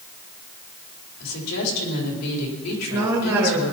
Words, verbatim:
A suggestion in the Vedic Vitra. Not a matter